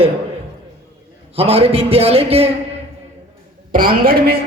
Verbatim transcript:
हमारे विद्यालय के प्रांगण में